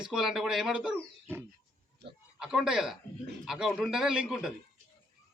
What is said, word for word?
తీసుకోవాలంటే కూడా ఏమడుగుతారు? అకౌంటే కదా, అకౌంట్ ఉంటేనే లింక్ ఉంటుంది.